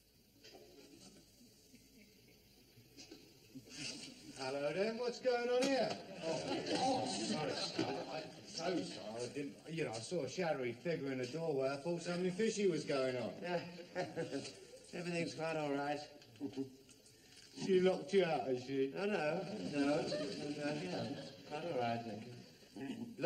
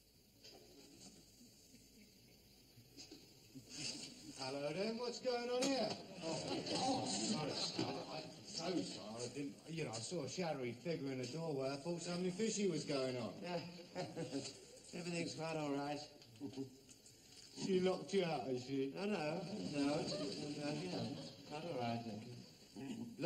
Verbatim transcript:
Hello then, what's going on here? Oh, oh sorry, I'm so sorry. I didn't, you know, I saw a shadowy figure in the doorway. I thought something fishy was going on. Yeah, everything's quite all right. She locked you out, has she? No, no, no, no, no, yeah, quite all right, thank you.